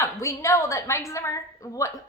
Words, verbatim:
We know that Mike Zimmer, what